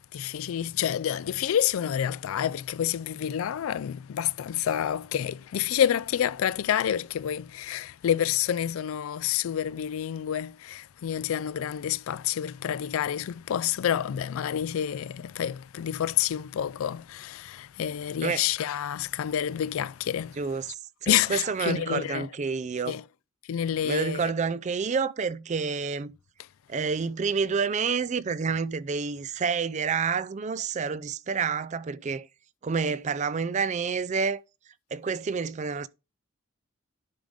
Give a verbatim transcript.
Difficili, cioè, d- difficilissimo no, in realtà, eh, perché poi se vivi là è abbastanza ok. Difficile pratica- praticare perché poi le persone sono super bilingue, quindi non ti danno grande spazio per praticare sul posto, però vabbè, magari se fai, ti forzi un poco eh, Eh, riesci a scambiare due chiacchiere. giusto. Questo me lo Più ricordo nelle, anche io. sì, più Me lo nelle, ricordo anche io perché eh, i primi due mesi, praticamente dei sei di Erasmus, ero disperata perché come parlavo in danese e questi mi rispondevano